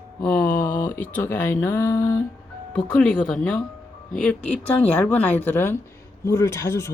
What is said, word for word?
어, 이쪽 아이는 버클리거든요. 이렇게 입장이 얇은 아이들은 물을 자주 줘.